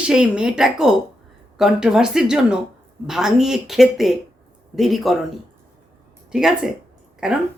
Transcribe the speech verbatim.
সেই মেয়েটাকেও কন্ট্রোভার্সির জন্য ভাঙিয়ে খেতে দেরি করনি, ঠিক আছে? কারণ